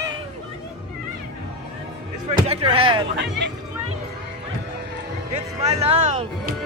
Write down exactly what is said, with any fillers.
Just protect your head. It's my love.